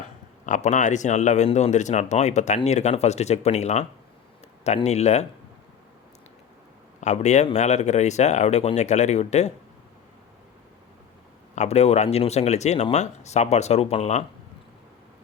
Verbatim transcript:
அப்போனா அரிசி நல்லா வெந்து வந்துருச்சுன்னு அர்த்தம். இப்போ தண்ணி இருக்கான்னு ஃபஸ்ட்டு செக் பண்ணிக்கலாம். தண்ணி இல்லை. அப்படியே மேலே இருக்கிற ரைஸை அப்படியே கொஞ்சம் கிளறி விட்டு அப்படியே ஒரு அஞ்சு நிமிஷம் கழித்து நம்ம சாப்பாடு சர்வ் பண்ணலாம்.